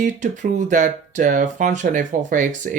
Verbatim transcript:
need to prove that uh, function f of x